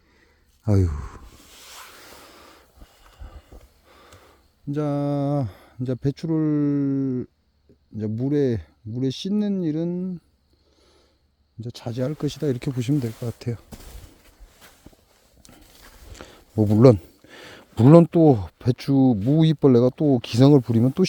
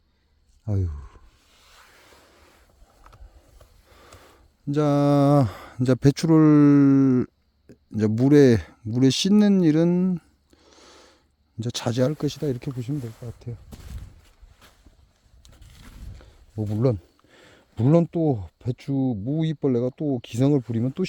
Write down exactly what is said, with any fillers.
아유. 자, 이제 배추를 이제 물에 물에 씻는 일은 이제 자제할 것이다, 이렇게 보시면 될 것 같아요. 뭐 물론 물론 또 배추 무잎벌레가 또 기승을 부리면 또